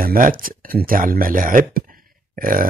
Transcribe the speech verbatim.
الخدمات نتاع الملاعب